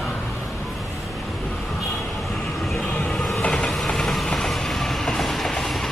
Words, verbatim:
(no speech)